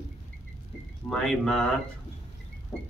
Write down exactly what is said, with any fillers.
my math